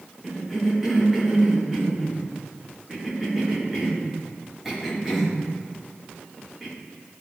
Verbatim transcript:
(no speech)